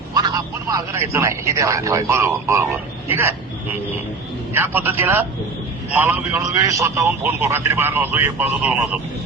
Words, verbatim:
पण आपण मागं राहायचं नाही हे ध्यानात ठेवायचं. बरोबर बरोबर ठीक आहे. या पद्धतीनं मला वेळोवेळी स्वतःहून फोन करू, रात्री बारा वाजता एक वाजता दोन वाजता